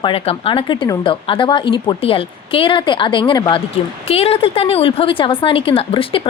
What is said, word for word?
പഴക്കം അണക്കെട്ടിനുണ്ടോ? അഥവാ ഇനി പൊട്ടിയാൽ കേരളത്തെ അതെങ്ങനെ ബാധിക്കും? കേരളത്തിൽ തന്നെ ഉത്ഭവിച്ച് അവസാനിക്കുന്ന വൃഷ്ടി